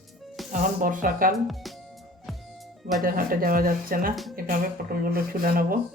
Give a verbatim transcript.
এখন বর্ষাকাল, বাজার হাটে যাওয়া যাচ্ছে না, এভাবে পটলগুলো ছুলে নেব।